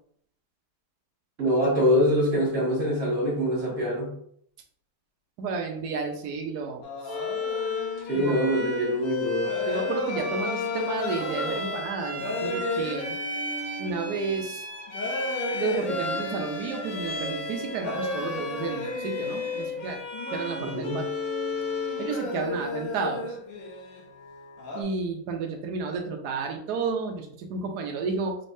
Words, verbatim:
No, a todos los que nos quedamos en el salón y como nos apiaron. Para vender al siglo. Sí, no, nos vendieron muy duro. Yo me acuerdo que ya tomando este tema de, de hacer empanadas, yo me acuerdo que una vez lo repetimos en el salón mío, pues en educación física, éramos todos los dos en el sitio, ¿no? Pues, ya, que era en la parte del patio. Ellos se quedaron nada sentados. Y cuando ya terminamos de trotar y todo, yo escuché que un compañero dijo,